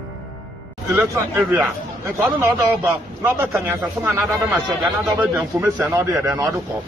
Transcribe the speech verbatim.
electoral area. And so I don't know about not back and some another message, another information or the other and other call.